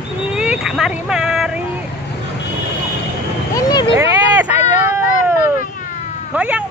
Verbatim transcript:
Ih, Kak Mari-Mari. Ini bisa. Eh, sayang. Goyang.